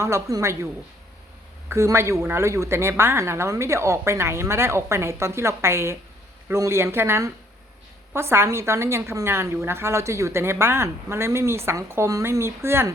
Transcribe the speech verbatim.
เราเพิ่งมาอยู่คือมาอยู่นะเราอยู่แต่ในบ้านนะเราไม่ได้ออกไปไหนไม่ได้ออกไปไหนตอนที่เราไปโรงเรียนแค่นั้นเพราะสามีตอนนั้นยังทำงานอยู่นะคะเราจะอยู่แต่ในบ้านมันเลยไม่มีสังคมไม่มีเพื่อน